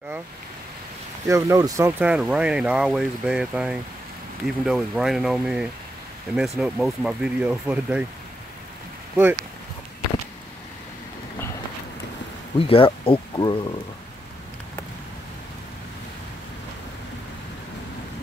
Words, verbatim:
Uh, you ever notice sometimes the rain ain't always a bad thing, even though it's raining on me and messing up most of my videos for the day. But we got okra.